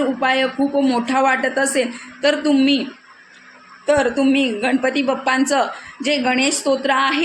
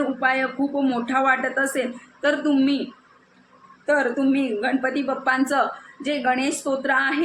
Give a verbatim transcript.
उपाय खूप मोठा वाटत असेल तर तुम्ही तर तुम्ही गणपती बाप्पांचं जे गणेश स्तोत्र आहे